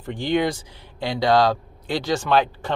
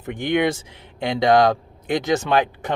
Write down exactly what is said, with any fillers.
for years, and uh, it just might come